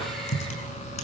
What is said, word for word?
(no speech)